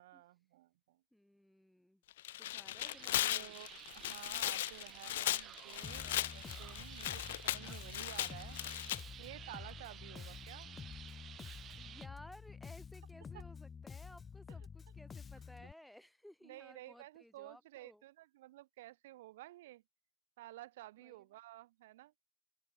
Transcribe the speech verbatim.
हाँ हाँ हाँ। हम्म, सिखा रहा है दिमाग। तो हाँ जो है मुझे वैसे मुझे तो समझ में वही आ रहा है, ये ताला चाबी होगा क्या? यार ऐसे कैसे हो सकता है, आपको सब कुछ कैसे पता है? नहीं यार नहीं, बहुत मैं ऐसे तेज हो आप सोच रही तो। थी ना कि मतलब कैसे होगा ये, ताला चाबी वही। होगा, है ना?